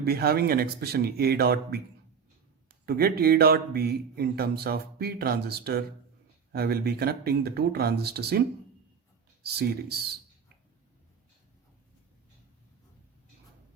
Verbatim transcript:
be having an expression A dot B. To get A dot B in terms of P transistor, I will be connecting the two transistors in series.